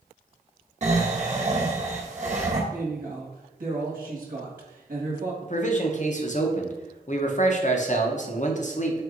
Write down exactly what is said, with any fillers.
Anyhow, they're all she's got, and her father... Provision case was opened. We refreshed ourselves and went to sleep.